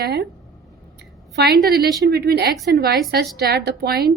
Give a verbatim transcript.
क्या है, find the relation between x and Y such that the point